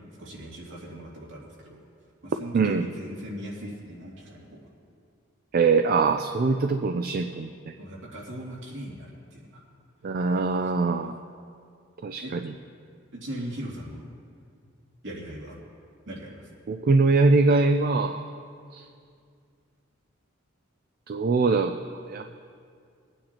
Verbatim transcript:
少し練習させてもらったことあるんですけど、まあ、その時よりうん。全然見やすいですね、何機械の方が。えー、ああ、そういったところの進歩もね。やっぱ画像が綺麗になるっていうのが。ああ、確かに。え、ちなみにヒロさんのやりがいは何があります？僕のやりがいは、どうだろう。やっ